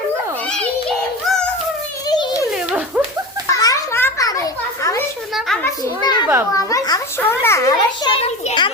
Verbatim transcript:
বাবা